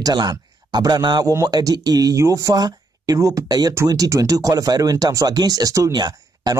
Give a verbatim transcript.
Italan abrana womo edi UEFA Europe twenty twenty qualifier in terms so against Estonia and